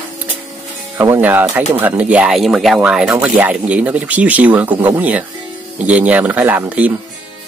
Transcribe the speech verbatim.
Không có ngờ thấy trong hình nó dài nhưng mà ra ngoài nó không có dài được vậy, nó có chút xíu xíu cùng ngủng vậy à. Về nhà mình phải làm thêm